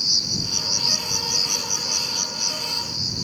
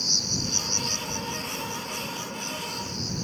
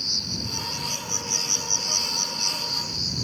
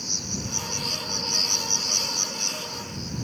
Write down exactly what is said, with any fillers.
(no speech)